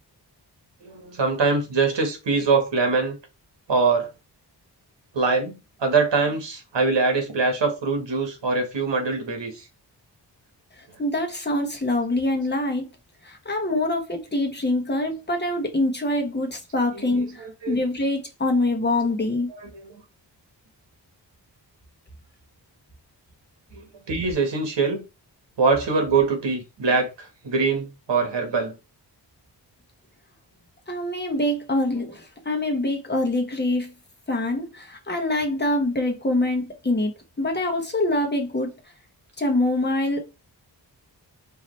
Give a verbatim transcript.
Sometimes just a squeeze of lemon or lime. Other times I will add a splash of fruit juice or a few muddled berries. That sounds lovely and light. I'm more of a tea drinker, but I would enjoy a good sparkling beverage on my warm day. Tea is essential. What's your go-to tea? Black, green, or herbal? I'm a big early, I'm a big early grey fan. I like the bergamot in it, but I also love a good chamomile